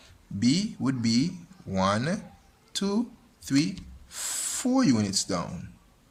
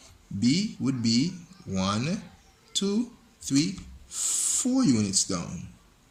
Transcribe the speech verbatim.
B would be one, two, three, four units down.